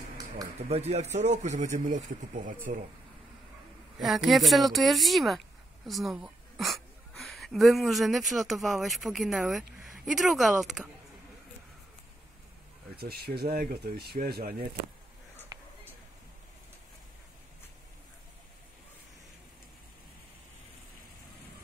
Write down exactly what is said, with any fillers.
O, to będzie jak co roku, że będziemy lochty kupować co roku. Jak, jak nie przelatujesz w zimę. Znowu. By murzyny przelotowałeś, poginęły. I druga lotka. Oj, coś świeżego, to jest świeże, a nie to.